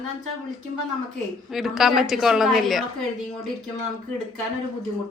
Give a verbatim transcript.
എന്താ വെച്ചാൽ വിളിക്കുമ്പോ നമുക്ക് എടുക്കാൻ പറ്റിക്കൊള്ളുന്നില്ല. എഴുതിക്കൊണ്ടിരിക്കുമ്പോ നമുക്ക് എടുക്കാൻ ഒരു ബുദ്ധിമുട്ട്.